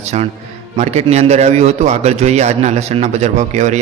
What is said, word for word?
લસણ માર્કેટની અંદર આવ્યું હતું. આગળ જોઈએ આજના લસણના બજાર ભાવ કેવા રહ્યા.